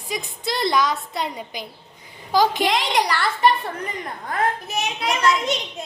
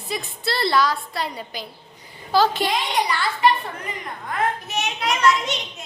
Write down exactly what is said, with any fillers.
Sixth last in the pen. Okay. The last சொன்னேன்னா இது ஏற்கனவே வந்து இருக்கு.